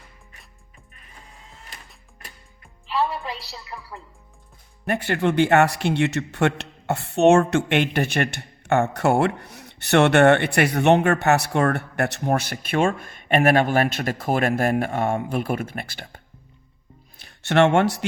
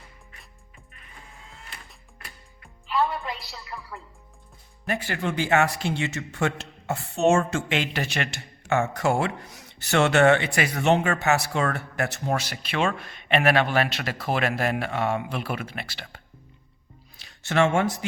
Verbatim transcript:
Calibration complete. Next, it will be asking you to put a four to eight digit uh, code. So the it says the longer passcode, that's more secure, and then I will enter the code and then um, we'll go to the next step. So now once the